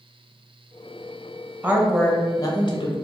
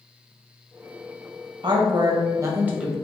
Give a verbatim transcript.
Our work, nothing to do